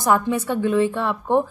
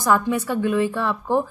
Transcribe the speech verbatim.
साथ में इसका गिलोय का आपको